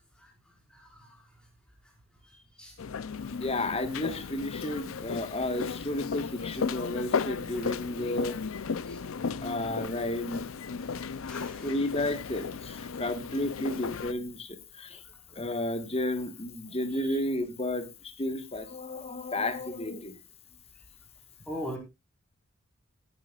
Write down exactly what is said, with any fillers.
Yeah, I just finished uh, a historical fiction novel set during the uh, right Renaissance. Completely different uh, gen- genre, but still fas- fascinating. Oh,